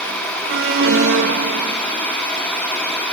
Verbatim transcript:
(no speech)